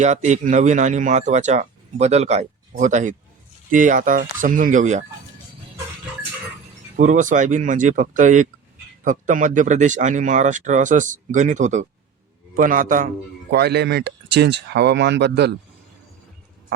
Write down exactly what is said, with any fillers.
यात एक नवीन आणि महत्त्वाचा बदल काय होत आहेत ते आता समजून घेऊया. पूर्व सोयाबीन म्हणजे फक्त एक फक्त मध्य प्रदेश आणि महाराष्ट्र असंच गणित होतं. पण आता क्लायमेट चेंज हवामान बदल